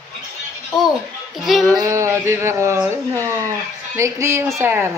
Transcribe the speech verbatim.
Oh, itu yang... Oh, di bawah. No. Naikli yung sana.